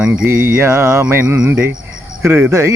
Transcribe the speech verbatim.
അങ്കിയാമെൻ്റെ ഹൃദയ